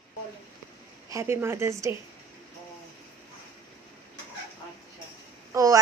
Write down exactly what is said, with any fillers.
Happy mother's day. O